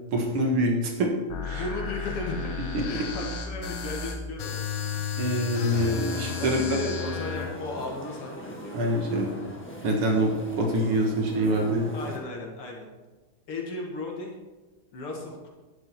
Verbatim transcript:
Burnunu büyüttü. Burnu dikkat edin. Şu tarafta... Aynı şey. Neden o botu giyiyorsun şeyi vardı? Aynen aynen aynen. Adrian Brody, Russell